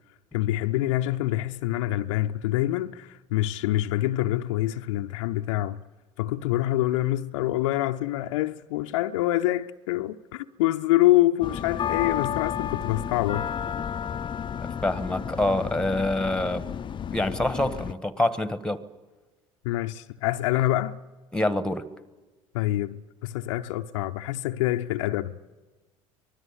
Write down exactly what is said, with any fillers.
كان بيحبني ليه؟ عشان كان بيحس إن أنا غلبان، كنت دايمًا مش مش باجيب درجات كويسة في الامتحان بتاعه، فكنت باروح أقعد أقول له: "يا مستر والله العظيم أنا آسف." ومش عارف إيه وأذاكر والظروف ومش عارف إيه، بس أنا أصلًا كنت باستعبط. فاهمك آه، آآ يعني بصراحة شاطر، أنا ما توقعتش إن أنت هتجاوب. ماشي، أسأل أنا بقى؟ يالّا دورك. طيب بُص هاسألك سؤال صعب، حاسسك كده ليك في الأدب.